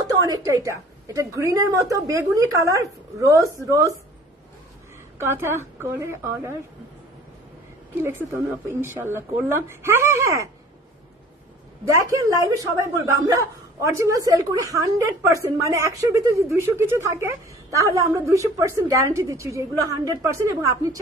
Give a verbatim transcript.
তো অনেকটা এটা এটা গ্রিনের মতো বেগুনি কালার রোজ রোজ কথা করে অর্ডার কি লেখছে তুমি আপু ইনশাআল্লাহ করলাম হ্যাঁ হ্যাঁ হ্যাঁ দেখেন লাইভে সবাই বলবে আমরা অরিজিনাল সেল করি হান্ড্রেড পার্সেন্ট মানে একশোর ভিতরে যদি দুইশো কিছু থাকে তাহলে আমরা দুইশো পার্সেন্ট গ্যারান্টি দিচ্ছি যে এগুলো হান্ড্রেড পার্সেন্ট এবং আপনি